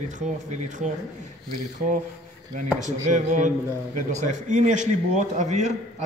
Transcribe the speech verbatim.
לדחוף ולדחוף ולדחוף, ואני מסובב עוד ודוחף. אם יש לי בועות אוויר